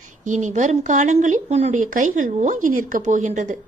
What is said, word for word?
இனி வரும் காலங்களில் உன்னுடைய கைகள் ஓங்கி நிற்கப் போகின்றது.